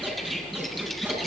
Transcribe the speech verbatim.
(no speech)